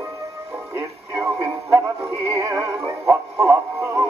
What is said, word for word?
If you can shed a tear, what's the love to